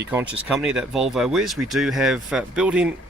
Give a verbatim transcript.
conscious company that Volvo is. We do have uh, built-in